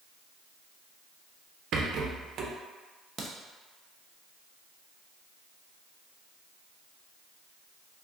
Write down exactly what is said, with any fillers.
(no speech)